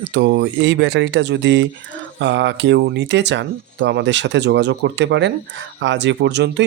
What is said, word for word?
তো এই ব্যাটারিটা যদি কেউ নিতে চান তো আমাদের সাথে যোগাযোগ করতে পারেন। আজ এ পর্যন্তই।